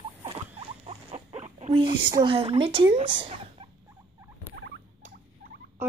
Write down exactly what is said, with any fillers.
We still have Mittens.